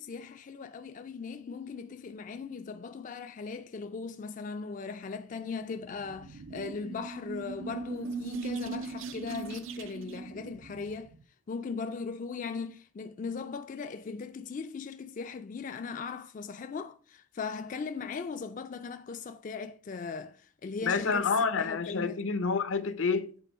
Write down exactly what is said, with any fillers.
سياحة حلوة قوي قوي هناك، ممكن نتفق معاهم يظبطوا بقى رحلات للغوص مثلا، ورحلات تانية تبقى آه، للبحر. آه، برضو في كذا متحف كده هناك للحاجات البحرية، ممكن برضو يروحوا يعني. ن- نظبط كده ايفنتات كتير في شركة سياحة كبيرة انا اعرف صاحبها، فهتكلم معاه واظبط لك انا القصة بتاعت آه، اللي هي الشركة مثلا اه يعني السياحة انا والكلام ده. شايفين ان هو حته ايه،